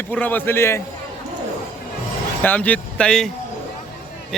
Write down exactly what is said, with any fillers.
पूर्ण बसलेली आहे. आमची ताई